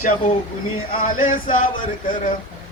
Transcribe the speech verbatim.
भोगुनी आले सावरकर